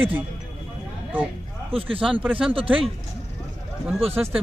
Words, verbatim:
थी तो कुछ किसान परेशान तो थे ही, उनको सस्ते